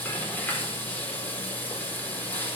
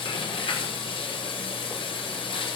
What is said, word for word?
(no speech)